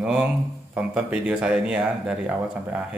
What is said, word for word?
Pampan video saya ini ya dari awal sampai akhir.